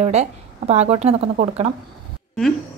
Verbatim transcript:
ഇവിടെ അപ്പോൾ ആഘോട്ടിനെ നമുക്കൊന്ന് കൊടുക്കണം.